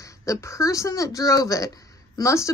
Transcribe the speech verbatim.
The person that drove it must have